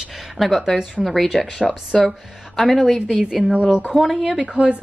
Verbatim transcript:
and I got those from the Reject Shop. So I'm going to leave these in the little corner here because